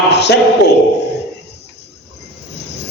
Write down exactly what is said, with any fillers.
आप सबको